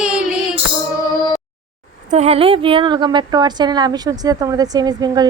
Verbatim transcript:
তো hello everyone, welcome back to our channel. আমি শুনছি তোমাদের চেমিস বেঙ্গল